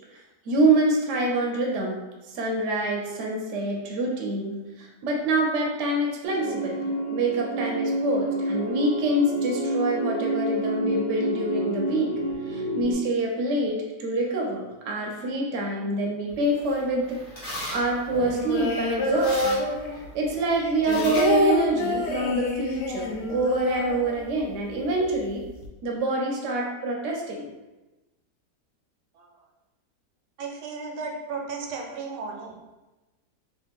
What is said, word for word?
Humans thrive on rhythm, sunrise, sunset, routine. But now bedtime is flexible, wake up time is forced, and weekends destroy whatever rhythm we build during the week. We stay up late to recover our free time, then we pay for with our poor sleep and exhaustion. It's like we are borrowing energy from the future over and over again, and eventually the body starts protesting. I feel that protest every morning.